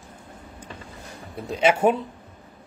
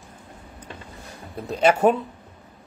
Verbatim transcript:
কিন্তু এখন